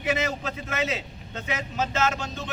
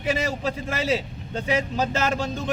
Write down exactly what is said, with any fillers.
उपस्थित राहिले, तसेच मतदार बंधू